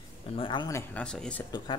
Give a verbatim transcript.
mình mới ống này nó sẽ xịt được hết